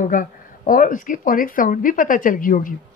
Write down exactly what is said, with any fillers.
होगा और उसकी फोनिक साउंड भी पता चल गई होगी।